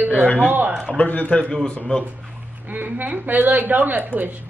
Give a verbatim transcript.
It was yeah, hard. I bet you it tastes good with some milk. Mm-hmm. They like donut twist.